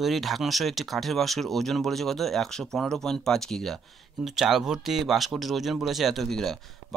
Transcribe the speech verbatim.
তৈরি ঢাকনাসহ একটি কাঠের বাক্সের ওজন বলেছে কত একশো পনেরো পয়েন্ট পাঁচ কিগ্রা, কিন্তু চাল ভর্তি বাক্সটির ওজন বলেছে এত কিগ্রা।